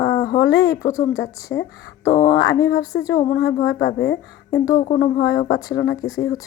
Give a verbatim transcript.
হলে এই প্রথম যাচ্ছে। তো আমি ভাবছি যে ও মনে হয় ভয় পাবে, কিন্তু ও কোনো ভয়ও পাচ্ছিল না, কিছুই হচ্ছে